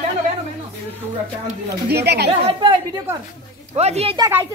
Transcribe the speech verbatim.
বেনো বেনো বেনো। Video কর ও জি এটা খাইছে।